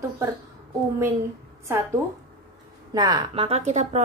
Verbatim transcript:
satu per U min satu. Nah, maka kita